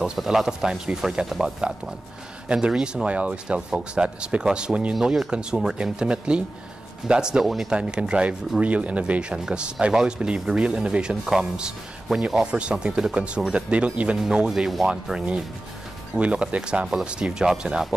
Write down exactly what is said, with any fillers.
But a lot of times we forget about that one. And the reason why I always tell folks that is because when you know your consumer intimately, that's the only time you can drive real innovation. Because I've always believed the real innovation comes when you offer something to the consumer that they don't even know they want or need. We look at the example of Steve Jobs and Apple.